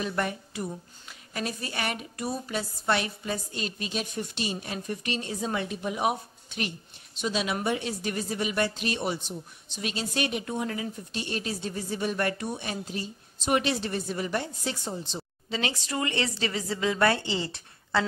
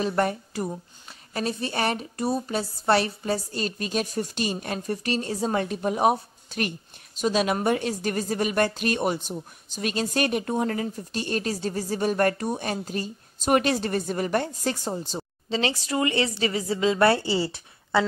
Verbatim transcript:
by two. And if we add two plus five plus eight, we get fifteen, and fifteen is a multiple of three. So the number is divisible by three also. So we can say that two hundred fifty-eight is divisible by two and three. So it is divisible by six also. The next rule is divisible by eight.